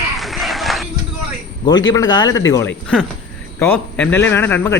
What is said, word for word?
Goal കീപ്പറിൻ്റെ കാലെ തട്ടി ഗോളായി. Top M L A വേണം നന്മ കഴിച്ചു.